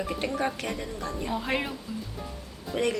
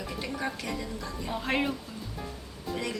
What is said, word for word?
이렇게 땡그랗게 해야 되는 거 아니야? 어, 하려고. 만약에